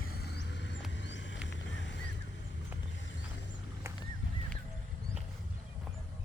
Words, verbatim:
(no speech)